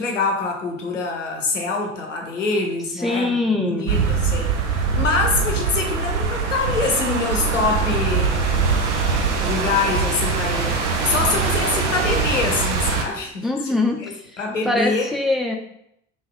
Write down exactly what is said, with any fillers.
legal aquela cultura celta lá deles, né? Sim. Bonito, assim. Mas vou te dizer que não, não estaria assim nos meus top lugares assim pra ir. Só se eu fizesse pra beber, assim, sabe? Uhum. Pra beber. Parece.